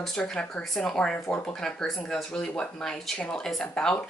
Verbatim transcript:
drugstore kind of person or an affordable kind of person, because that's really what my channel is about.